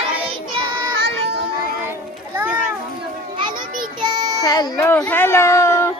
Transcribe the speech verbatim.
Hello, hello.